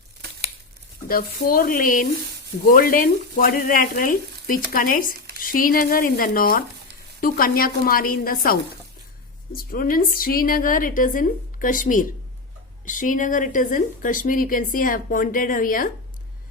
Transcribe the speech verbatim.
The four-lane golden quadrilateral which connects Srinagar in the north to Kanyakumari in the south. Students, Srinagar it is in Kashmir. Srinagar it is in Kashmir. You can see I have pointed here.